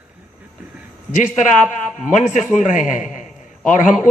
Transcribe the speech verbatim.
जिस तरह आप मन से सुन रहे हैं और हम